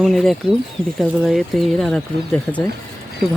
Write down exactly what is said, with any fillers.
মনের এক রূপ, বিকালবেলায় এতে এর আর এক রূপ দেখা যায়।